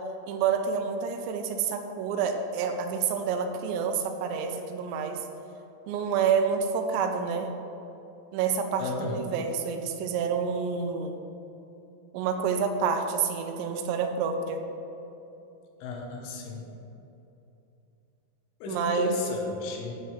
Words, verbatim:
embora tenha muita referência de Sakura, é, a versão dela criança aparece e tudo mais, não é muito focado, né, nessa parte do Aham. universo. Eles fizeram um, uma coisa à parte, assim, ele tem uma história própria. Ah, sim. Mas é Mas interessante.